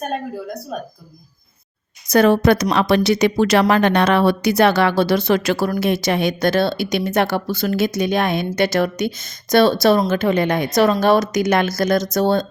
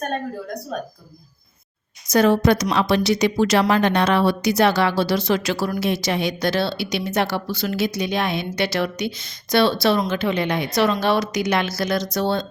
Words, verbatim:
चला व्हिडिओला सुरुवात करूया। सर्वप्रथम आपण जिथे पूजा मांडणार आहोत ती जागा अगोदर स्वच्छ करून घ्यायची आहे। तर इथे मी जागा पुसून घेतलेली आहे आणि त्याच्यावरती चौ चौरंग ठेवलेला आहे। चौरंगावरती लाल कलरचं